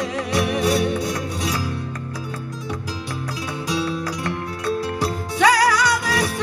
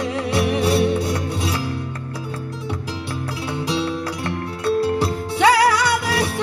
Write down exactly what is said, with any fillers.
(no speech)